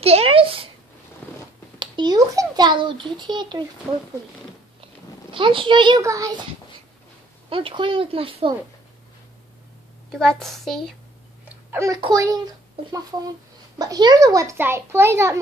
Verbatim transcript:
There's, you can download G T A three for free. Can I show you guys? I'm recording with my phone. You guys see? I'm recording with my phone. But here's the website, play dot